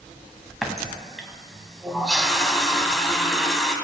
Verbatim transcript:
(no speech)